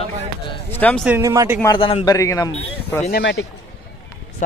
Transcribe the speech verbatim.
stem cinematic ಮಾಡ್ತಾನಂತ ಬರ್ರಿ ಈಗ ನಮ್ ಸಿನಿಮಾಟಿಕ್